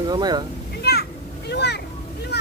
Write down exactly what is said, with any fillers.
Enggak, Mel? Enggak, keluar.